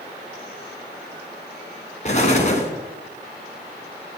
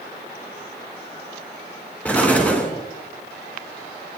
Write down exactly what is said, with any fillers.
(no speech)